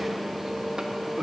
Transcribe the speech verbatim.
(no speech)